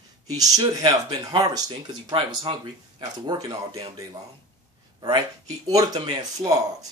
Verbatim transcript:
He should have been harvesting because he probably was hungry after working all damn day long. All right? He ordered the man flogged.